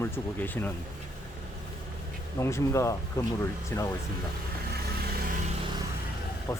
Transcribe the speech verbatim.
을 주고 계시는 농심가 건물을 지나고 있습니다. 버스